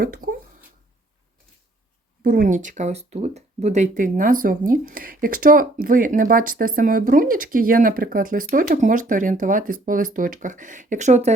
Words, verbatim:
Брунічка ось тут буде йти назовні. Якщо ви не бачите самої брунічки, є, наприклад, листочок, можете орієнтуватись по листочках. Якщо це